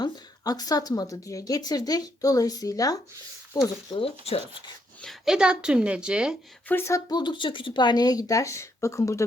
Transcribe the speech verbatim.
aksatmadı diye getirdik. Dolayısıyla bozukluğu çözdük. Edat tümleci fırsat buldukça kütüphaneye gider. Bakın burada